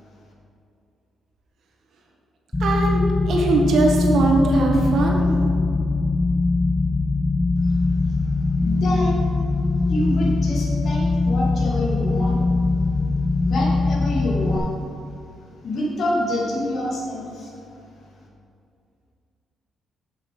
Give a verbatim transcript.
And if you just want to have fun, then you would just paint whatever you want, whenever you want, without judging yourself.